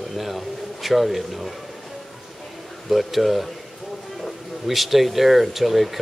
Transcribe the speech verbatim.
Now, Charlie would know. But uh, we stayed there until they'd come.